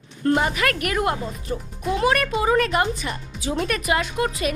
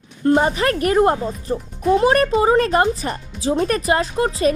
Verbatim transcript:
মাথায় গেরুয়া বস্ত্র, কোমরে পরনে গামছা, জমিতে চাষ করছেন